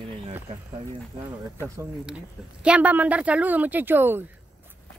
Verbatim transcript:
Miren, acá está bien raro. Estas son islitas. ¿Quién va a mandar saludos, muchachos?